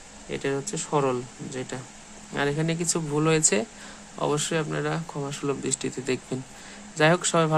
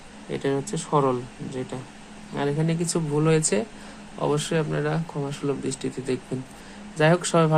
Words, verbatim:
এটা হচ্ছে সরল যেটা। আর এখানে কিছু ভুল হয়েছে, অবশ্যই আপনারা ক্ষমাসুলভ দৃষ্টিতে দেখবেন। যাই হোক, সবাই